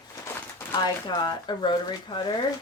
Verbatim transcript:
I got a rotary cutter